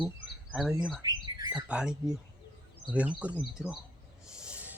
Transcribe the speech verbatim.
આવે લેવા તા ભાળી ગયો. હવે શું કરવું મિત્રો?